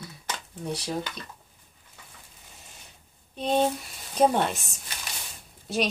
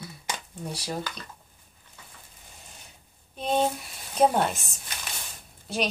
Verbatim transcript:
Mexeu aqui. E o que mais? Gente,